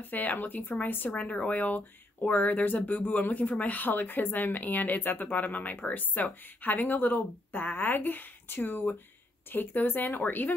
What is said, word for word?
fit, I'm looking for my surrender oil, or there's a boo-boo, I'm looking for my helichrysum and it's at the bottom of my purse. So having a little bag to take those in, or even